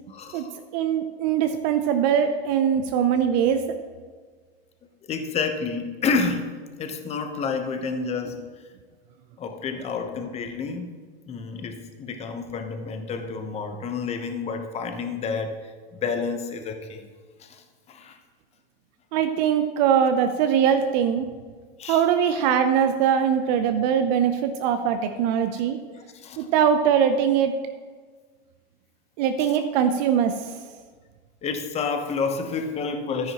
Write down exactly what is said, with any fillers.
It's in, indispensable in so many ways. Exactly. It's not like we can just opt it out completely. Mm, it's become fundamental to modern living, but finding that balance is a key. I think uh, that's a real thing. How do we harness the incredible benefits of our technology without uh, letting it letting it consume us? It's a philosophical question